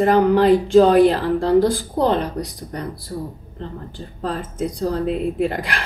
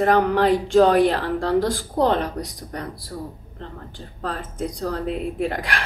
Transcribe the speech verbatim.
sarà mai gioia andando a scuola, questo penso la maggior parte insomma dei, dei ragazzi.